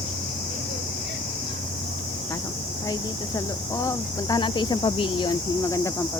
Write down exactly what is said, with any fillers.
Pasok tayo dito sa loob. Puntahan natin isang pavilion. Yung maganda pang pavilion.